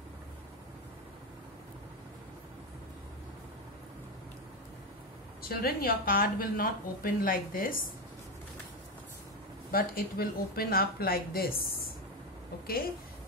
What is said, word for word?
Children, your card will not open like this, but it will open up like this. Okay,